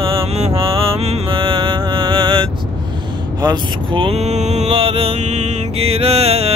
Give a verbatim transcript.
Muhammed has kulların girer